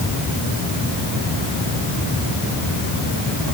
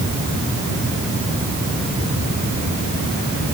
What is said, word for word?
(no speech)